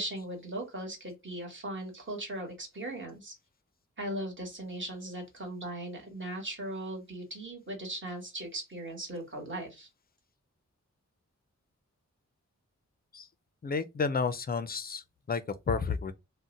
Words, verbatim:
Fishing with locals could be a fun cultural experience. I love destinations that combine natural beauty with the chance to experience local life. Lake Danao sounds like a perfect